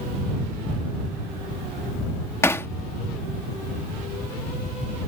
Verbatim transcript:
(no speech)